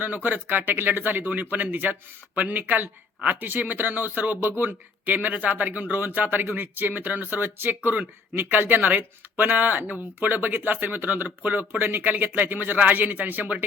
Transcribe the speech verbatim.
मित्रांनो खरंच काट्याकी लढत झाली दोन्ही फलंदाजात, पण निकाल अतिशय मित्रांनो सर्व बघून कॅमेराचा आधार घेऊन ड्रोनचा आधार घेऊन हे मित्रांनो सर्व चेक करून निकाल देणार आहेत. पण पुढे बघितलं असेल मित्रांनो, पुढे निकाल घेतलाय ते म्हणजे राज यांनीच आणि शंभर